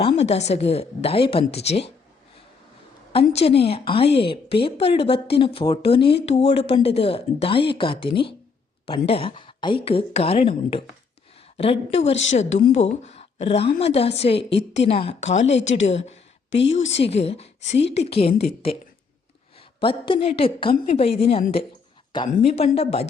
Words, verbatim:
ರಾಮದಾಸಗೆ ದಾಯ ಪಂತಜೆ ಅಂಚನೆ ಆಯೆ ಪೇಪರ್ಡ್ ಬತ್ತಿನ ಫೋಟೋನೇ ತೂವೋಡು ಪಂಡದ ದಾಯ ಕಾತಿನಿ ಪಂಡ ಐಕ್ ಕಾರಣ ಉಂಡು. ರಡ್ಡು ವರ್ಷ ದುಂಬು ರಾಮದಾಸೆ ಇತ್ತಿನ ಕಾಲೇಜ್ಡ್ ಪಿ ಯು ಸಿಗೆ ಸೀಟ್ ಕೇಂದಿತ್ತೆ. ಪತ್ತು ನೆಟ್ ಕಮ್ಮಿ ಬೈದಿನಿ ಅಂದೆ. ಕಮ್ಮಿ ಪಂಡ ಬಜ